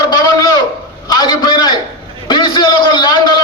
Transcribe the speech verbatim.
భవన్లు ఆగిపోయినాయి. బీసీలకు ల్యాండ్